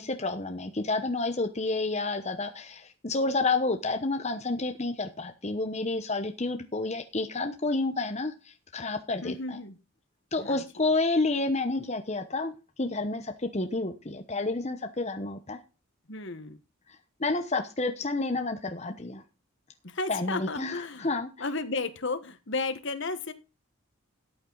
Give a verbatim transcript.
से प्रॉब्लम है कि ज़्यादा नॉइज़ होती है या ज़्यादा शोर-शराबा होता है तो मैं कंसंट्रेट नहीं कर पाती। वो मेरी सॉलिट्यूड को या एकांत को यूँ कहें ना खराब कर हुँ, हुँ, देता है। हुँ। तो हाँ जी। उसको ये लिए मैंने क्या किया था कि घर में सबकी टीवी होती है, टेलीविज़न सबके घर में होता है। हुँ। मैंने सब्सक्रिप्शन लेना बंद करवा दिया अच्छा। फैमिली का। हाँ, अबे बैठो, बैठकर ना सिर्फ